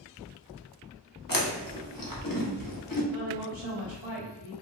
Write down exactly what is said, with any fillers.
Not much fight.